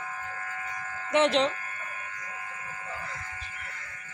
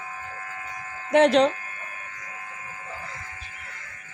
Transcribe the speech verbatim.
দেখেছো?